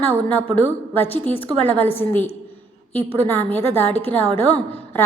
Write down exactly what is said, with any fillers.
ఉన్నప్పుడు వచ్చి తీసుకువెళ్ళవలసింది. ఇప్పుడు నా మీద దాడికి రావడం